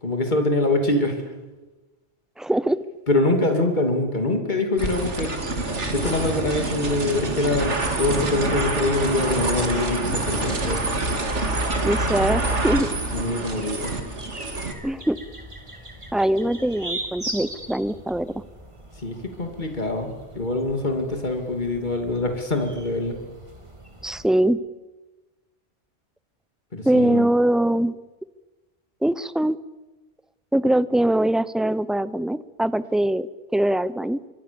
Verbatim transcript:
Como que solo tenía la voz chillona. Pero nunca, nunca, nunca, nunca dijo que era mujer. Esto me acuerdo una vez que era todo un personaje. Ay, uno tenía encuentros extraños, la verdad. Sí, es que es complicado. Igual uno solamente sabe un poquitito algo de otra persona antes de verlo. Sí. Pero sí, Pero eso, yo creo que me voy a ir a hacer algo para comer. Aparte, quiero ir al baño.